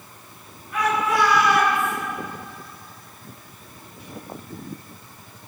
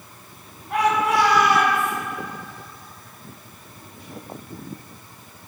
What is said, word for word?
(no speech)